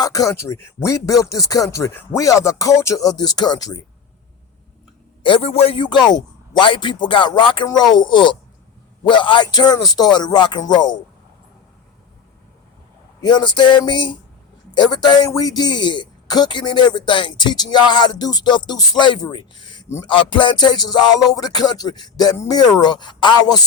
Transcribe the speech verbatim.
our country. We built this country. We are the culture of this country. Everywhere you go, white people got rock and roll up. Well, Ike Turner started rock and roll. You understand me? Everything we did, cooking and everything, teaching y'all how to do stuff through slavery. Uh, plantations all over the country that mirror our